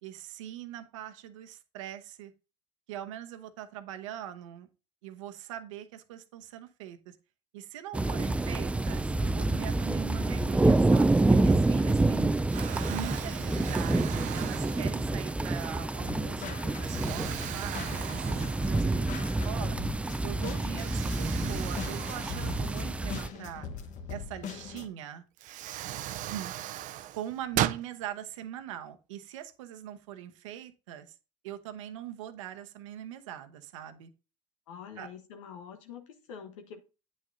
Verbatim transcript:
E sim na parte do estresse, que ao menos eu vou estar trabalhando e vou saber que as coisas estão sendo feitas. E se não forem feitas, eu vou ter aquele projetinho, sabe, porque minhas filhas têm muita dificuldade, elas querem sair pra algumas atividades na escola, parques, essas coisas que estão na escola, eu dou o dinheiro super de boa. Eu tô achando que eu vou implementar essa listinha com uma mini mesada semanal. E se as coisas não forem feitas, eu também não vou dar essa mini mesada, sabe? Olha, Ah, isso é uma ótima opção, porque